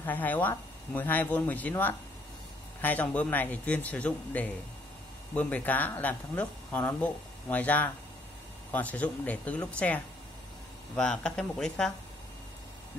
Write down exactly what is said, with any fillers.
hai mươi hai oát, mười hai vôn, mười chín oát. Hai dòng bơm này thì chuyên sử dụng để bơm bể cá, làm thác nước, hòn non bộ. Ngoài ra còn sử dụng để tưới lốp xe và các cái mục đích khác.